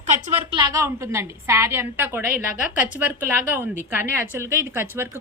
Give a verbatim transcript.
Kutch work లాగా ఉంటుందండి. శారీ అంతా కూడా ఇలాగా కచ్ వర్క్ లాగా ఉంది, కానీ యాక్చువల్గా ఇది కచ్ వర్క్